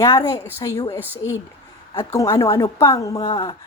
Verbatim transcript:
nangyari sa U S A at kung ano-ano pang mga